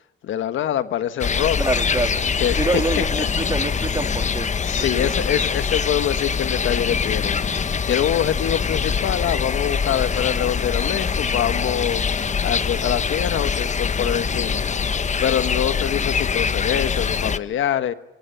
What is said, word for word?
De la nada aparece Rocky. Claro, claro. Que sí, no, no, no, no explican, no explican por qué. Sí, ese, ese, ese podemos decir que es el detalle que tiene. Tiene un objetivo principal, ah, vamos a buscar defender el dragón de México, vamos a explotar la tierra o por encima. Pero no te dicen tu procedencia, tus familiares.